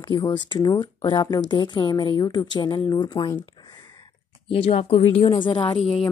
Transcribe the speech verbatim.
की होस्ट नूर और आप लोग देख रहे हैं मेरे यूट्यूब चैनल नूर पॉइंट। ये जो आपको वीडियो नज़र आ रही है ये